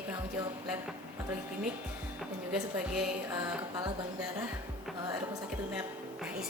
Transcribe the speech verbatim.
penanggung jawab lab patologi klinik dan juga sebagai uh, kepala bank darah uh, Rumah Sakit U N E R.